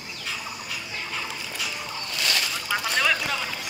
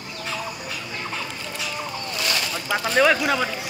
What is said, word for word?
Patang lewat guna apa?